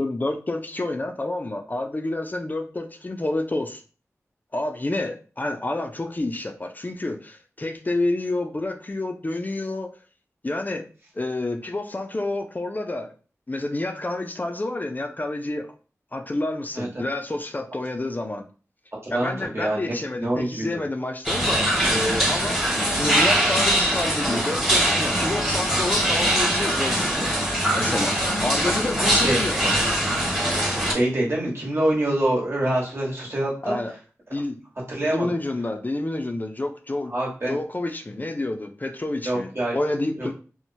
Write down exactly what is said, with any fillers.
dört dört iki oyna, tamam mı? Arda Güler sen dört dört ikinin forveti olsun. Abi yine yani adam çok iyi iş yapar. Çünkü tek de veriyor, bırakıyor, dönüyor. Yani e, pivot santraforla da mesela Nihat Kahveci tarzı var ya, Nihat Kahveci'yi hatırlar mısın? Evet, evet. Real Sociedad'da oynadığı zaman. Ya ben de ben de yetişemedim, pek izleyemedim maçları da. Ee, ama Nihat Kahveci tarzı gibi dört dört iki pivot santrafor tamamlayabiliyor. Arda'da da bu şey yapar. Şeyde değil mi? Kimle oynuyordu o Real Sociedad'da? Dil, Hatırlayamadım. Dilimin ucunda, dilimin ucunda. Jok, Jok, Djokovic mi? Ne diyordu? Petrovic yok, mi? Yani, Oynadı deyip